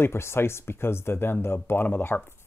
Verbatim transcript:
really precise because the, then the bottom of the harp